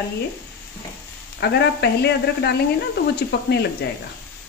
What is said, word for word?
डालिए। अगर आप पहले अदरक डालेंगे ना तो वो चिपकने लग जाएगा।